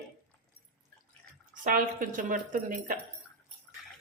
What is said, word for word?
Salt కొంచెం పడుతుంది ఇంకా.